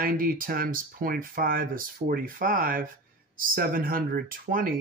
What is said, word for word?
ninety times zero point five is forty-five. seven hundred twenty